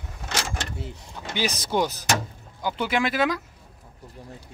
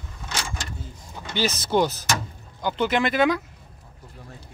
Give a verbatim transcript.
besh skos. Optolka ham aytadimi?